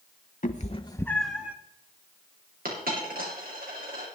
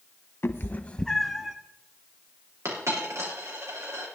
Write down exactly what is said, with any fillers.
(no speech)